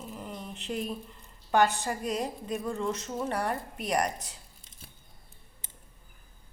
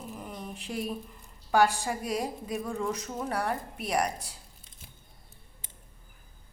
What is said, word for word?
সেই পাট শাকে দেব রসুন আর পেঁয়াজ।